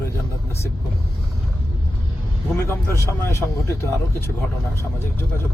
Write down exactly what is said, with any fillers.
জান্নাত নসিব করুন। ভূমিকম্পের সময় সংঘটিত আরো কিছু ঘটনা সামাজিক যোগাযোগ